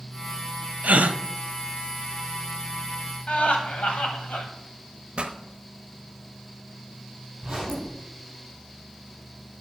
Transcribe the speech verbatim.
(no speech)